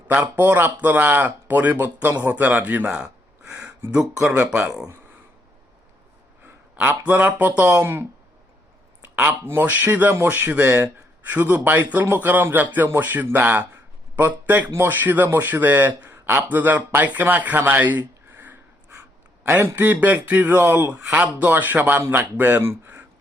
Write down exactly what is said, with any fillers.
তারপর আপনারা পরিবর্তন হতে রাজি না। দুঃখের ব্যাপার। আপনারা প্রথম মসজিদে মসজিদে, শুধু বাইতুল মোকাররম জাতীয় মসজিদ না, প্রত্যেক মসজিদে মসজিদে আপনাদের পায়খানা খানায় অ্যান্টিব্যাকটেরিয়াল হাত ধোয়ার সাবান রাখবেন।